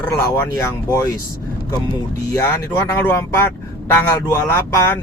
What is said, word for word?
lawan Young Boys. Kemudian itu kan tanggal dua puluh empat, tanggal dua puluh delapan